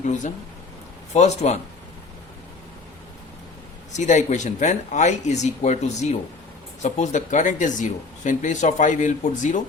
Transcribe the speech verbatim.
conclusion. First one, see the equation. When I is equal to zero, suppose the current is zero, so in place of I we will put zero.